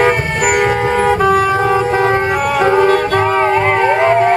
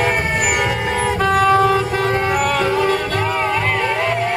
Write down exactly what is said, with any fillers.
(no speech)